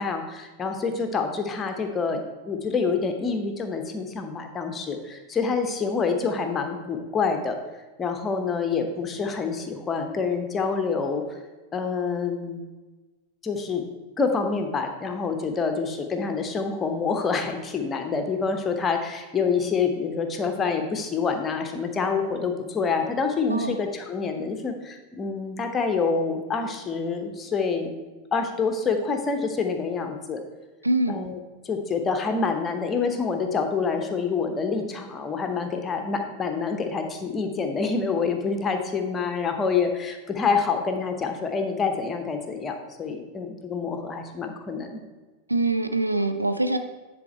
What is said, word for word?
啊，然后所以就导致他这个我觉得有一点抑郁症的倾向吧，当时，所以他的行为就还蛮古怪的，然后呢，也不是很喜欢跟人交流，嗯，就是各方面吧，然后我觉得就是跟他的生活磨合还挺难的。比方说他有一些，比如说吃了饭也不洗碗呐、什么家务活都不做呀。他当时已经是一个成年的，就是嗯，大概有二十岁、二十多岁，快三十岁那个样子。嗯，嗯，就觉得还蛮难的，因为从我的角度来说，以我的立场啊，我还蛮给他蛮蛮难给他提意见的，因为我也不是他亲妈，然后也不太好跟他讲说，哎，你该怎样该怎样，所以嗯，这个磨合还是蛮困难的。嗯嗯，我非常